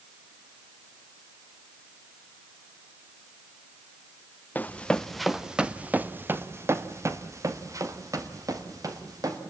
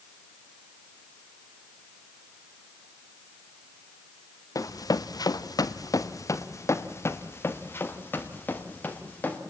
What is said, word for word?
(no speech)